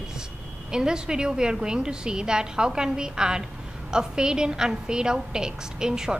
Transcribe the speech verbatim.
In this video we are going to see that how can we add a fade in and fade out text in Shortcut.